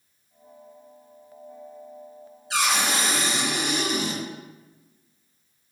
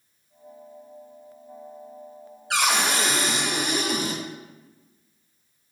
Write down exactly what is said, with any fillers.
(no speech)